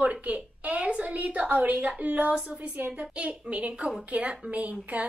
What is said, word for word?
porque él solito abriga lo suficiente. Y miren cómo queda, me encanta.